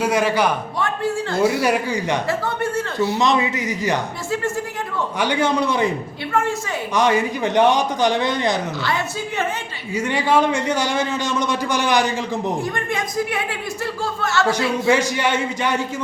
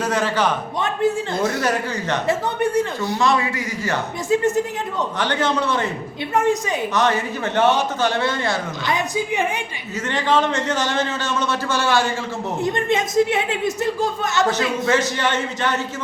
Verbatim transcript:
ഒരു തിരക്കും ഇല്ല, ചുമ്മാ വീട്ടിൽ ഇരിക്കുക. അല്ലെങ്കിൽ നമ്മൾ പറയും ആ എനിക്ക് വല്ലാത്ത തലവേദനയായിരുന്നു. ഇതിനേക്കാളും വലിയ തലവേദനയുണ്ട്, നമ്മൾ മറ്റു പല കാര്യങ്ങൾക്കും പോകും. പക്ഷെ ഉപേക്ഷയായി വിചാരിക്കുന്നു